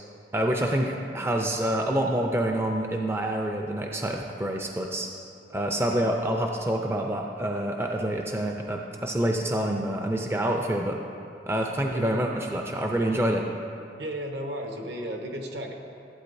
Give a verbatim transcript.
uh, which I think has uh, a lot more going on in that area than Excited Grace, but uh, sadly I'll, I'll have to talk about that uh, at a later time. Uh, at a later time, uh, I need to get out of here, but uh, thank you very much for that chat. I've really enjoyed it. Yeah, yeah, no worries. It'll be, uh, be good to chat again.